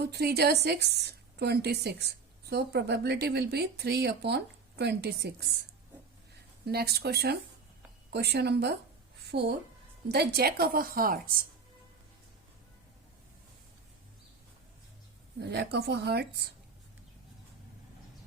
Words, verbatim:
three jar six, twenty-six. So probability will be three upon twenty-six. Next question. Question number four. The jack of a hearts. The jack of a hearts